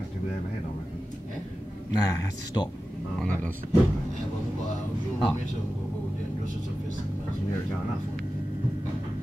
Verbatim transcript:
Nah, it has to stop. Oh, I know it does. Ah.